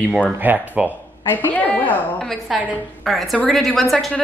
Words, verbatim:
be more impactful. I think Yay. It will. I'm excited. All right, so we're gonna do one section at a